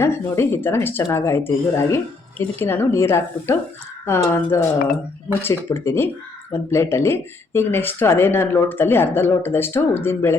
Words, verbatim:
ನೋಡಿ ಈ ಥರ ಎಷ್ಟು ಚೆನ್ನಾಗಾಯಿತು ಇದು ರಾಗಿ. ಇದಕ್ಕೆ ನಾನು ನೀರು ಹಾಕ್ಬಿಟ್ಟು ಒಂದು ಮುಚ್ಚಿಟ್ಬಿಡ್ತೀನಿ ಒಂದು ಪ್ಲೇಟಲ್ಲಿ. ಈಗ ನೆಕ್ಸ್ಟು ಅದೇ ನಾನು ಲೋಟದಲ್ಲಿ ಅರ್ಧ ಲೋಟದಷ್ಟು ಉದ್ದಿನಬೇಳೆ